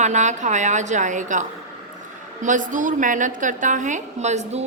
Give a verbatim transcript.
खाना खाया जाएगा। मज़दूर मेहनत करता है, मज़दूर